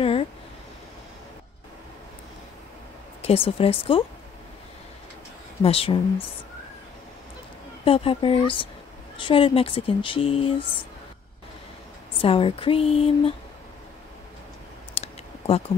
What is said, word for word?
queso fresco, mushrooms, bell peppers, shredded Mexican cheese, sour cream, guacamole,